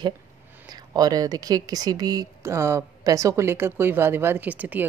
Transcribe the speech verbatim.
है। और देखिए किसी भी पैसों को लेकर कोई वाद विवाद की स्थिति